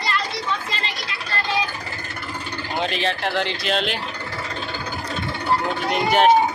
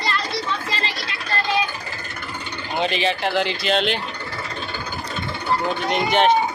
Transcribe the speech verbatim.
मोटी गाड़ी धरी ठिया मोटी निंजा